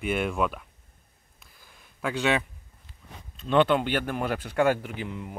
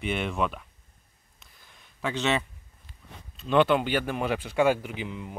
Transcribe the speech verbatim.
woda. Także no to jednym może przeszkadzać, drugim